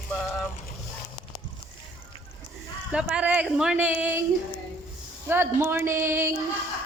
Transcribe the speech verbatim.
Ma'am. Hello pare, good morning. Good morning.